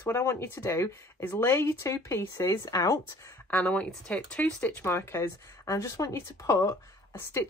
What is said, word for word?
what I want you to do is lay your two pieces out, and I want you to take two stitch markers, and I just want you to put a stitch